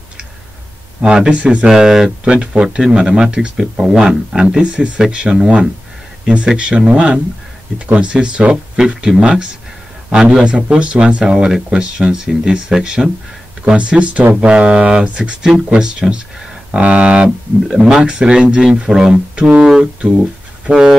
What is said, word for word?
Uh, this is uh, twenty fourteen Mathematics Paper one, and this is Section one. In Section one, it consists of fifty marks, and you are supposed to answer all the questions in this section. It consists of uh, sixteen questions, uh, marks ranging from two to four.